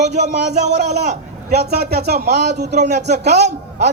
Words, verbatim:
जो माझावर आला त्याचा त्याचा माज उतरवण्याचं काम